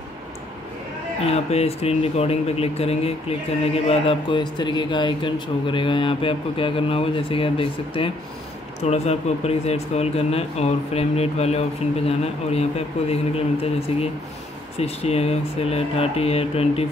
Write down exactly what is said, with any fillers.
यहाँ पे screen recording पे क्लिक करेंगे। क्लिक करने के बाद आपको इस तरीके का आइकन शो करेगा। यहाँ पे आपको क्या करना होगा, जैसे कि आप देख सकते हैं, थोड़ा सा आपको ऊपर की साइड स्क्रॉल करना है और फ्रेम रेट वाले ऑप्शन पे जाना है और यहाँ पे आपको देखने के लिए मिलता है जैसे कि सिक्सटी है, एक्सेल है, थर्टी है, ट्वेंटी